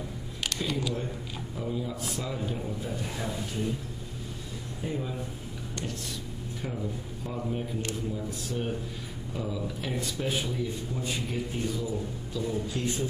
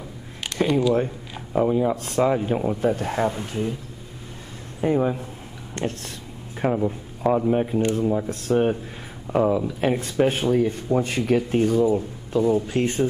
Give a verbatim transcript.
Anyway, uh, when you're outside, you don't want that to happen to you. Anyway, it's kind of an odd mechanism, like I said, um, and especially if once you get these little the little pieces,